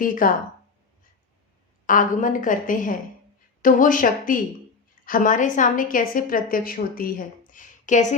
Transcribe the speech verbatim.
शक्ति का आगमन करते हैं तो वो शक्ति हमारे सामने कैसे प्रत्यक्ष होती है, कैसे